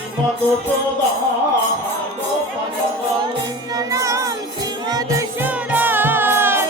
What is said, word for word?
মধুসূদন গোপন গোবিন্দ নাম শ্রী মধুসূদন